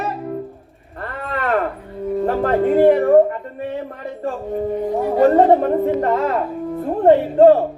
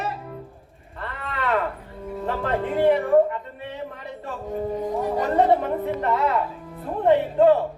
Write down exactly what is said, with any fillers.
ನಮ್ಮ ಹಿರಿಯರು ಅದನ್ನೇ ಮಾಡಿದ್ದು. ಒಳ್ಳೆದ ಮನಸ್ಸಿಂದ ಸುಮ್ಮನೆ ಇದ್ದು